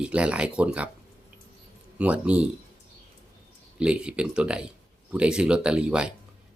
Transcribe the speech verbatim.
อีกหลายๆคนครับงวดนี้เลขที่เป็นตัวใดผู้ใดซื้อลอตเตอรี่ไว้